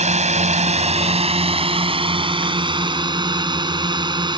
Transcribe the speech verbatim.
(no speech)